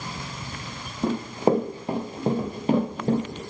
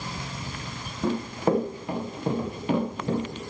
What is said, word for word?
(no speech)